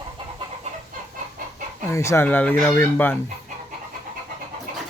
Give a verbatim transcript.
Ang isa, lalagyan na wimban.